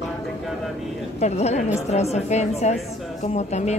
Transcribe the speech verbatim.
Perdona nuestras ofensas, como también